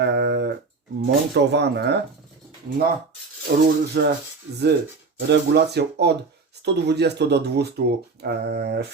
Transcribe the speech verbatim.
montowane na rurze z regulacją od stu dwudziestu do dwustu